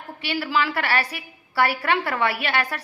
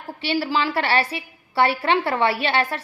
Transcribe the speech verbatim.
को केंद्र मानकर ऐसे कार्यक्रम करवाइए, ऐसा